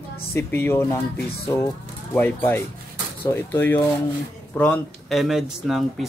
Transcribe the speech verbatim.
C P U ng Piso Wi-Fi. So ito yung front image ng P